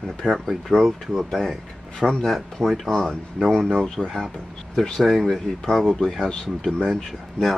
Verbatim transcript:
and apparently drove to a bank. From that point on, no one knows what happens. They're saying that he probably has some dementia. Now,